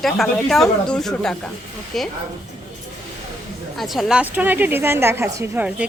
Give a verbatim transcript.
এটা কালার, এটাও দুশো টাকা। ওকে, আচ্ছা লাস্ট ওয়ান একটা ডিজাইন দেখাচ্ছি ভিউয়ার্স।